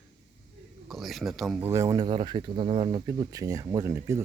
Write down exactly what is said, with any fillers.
Колись ми там були, вони зараз і туди, мабуть, підуть чи ні? Може не підуть.